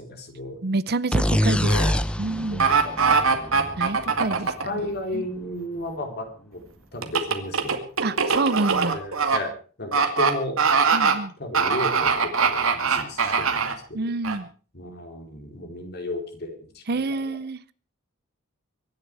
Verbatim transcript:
すごい。めちゃめちゃ都会です。うん、大都会でした。海外はまあまあ多分別にですけど。あ、そうなんだ。はい。なんか人も多分陽気で、うん、もうみんな陽気で。へえ。